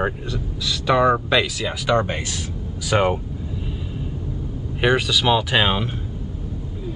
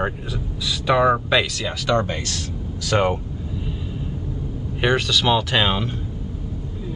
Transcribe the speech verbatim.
Is it Starbase? Yeah, Starbase. So here's the small town.